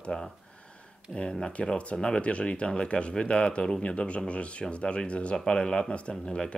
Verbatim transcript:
na kierowcę. Nawet jeżeli ten lekarz wyda, to równie dobrze może się zdarzyć, że za parę lat następny lekarz